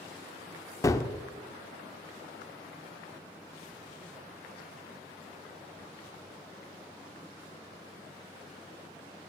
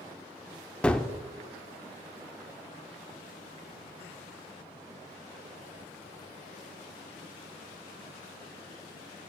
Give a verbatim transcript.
(no speech)